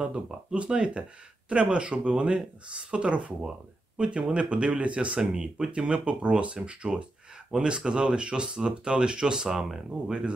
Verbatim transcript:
доба. Ну, знаєте, треба, щоб вони сфотографували. Потім вони подивляться самі. Потім ми попросимо щось. Вони сказали, що запитали, що саме. Ну, вирізали.